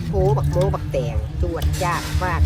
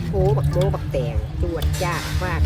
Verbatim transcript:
โถบักโมบักแตงจวดจ้าฟาด